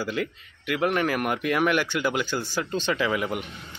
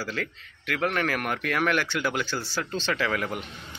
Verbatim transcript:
Triple nine M R P M L XL double XL sir to set available.